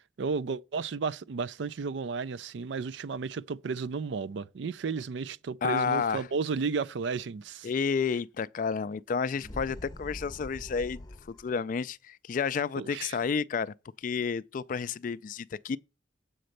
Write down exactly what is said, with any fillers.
Eu gosto de bas- bastante de jogo online assim, mas ultimamente eu tô preso no MOBA. Infelizmente, tô preso no Ah, famoso League of Legends. eita caramba. Então a gente pode até conversar sobre isso aí futuramente, que já já vou ter que Oxe. sair, cara, porque tô pra receber visita aqui.